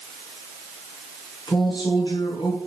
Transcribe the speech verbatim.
Tall soldier, oh.